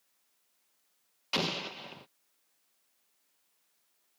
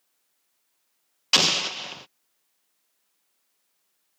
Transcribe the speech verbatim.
(no speech)